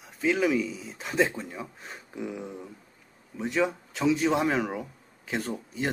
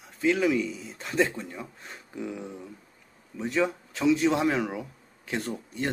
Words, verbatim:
필름이 다 됐군요. 그 뭐죠? 정지 화면으로 계속 이어